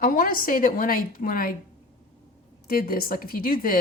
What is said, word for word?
I want to say that when I when I did this, like if you do this,